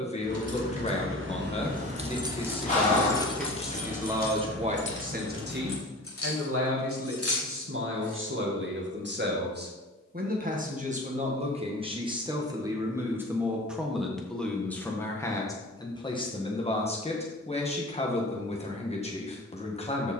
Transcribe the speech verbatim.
The veal looked round upon her, knit his cigar, pitched his large white centre teeth, and allowed his lips to smile slowly of themselves. When the passengers were not looking, she stealthily removed the more prominent blooms from her hat and placed them in the basket, where she covered them with her handkerchief. Drew clamoured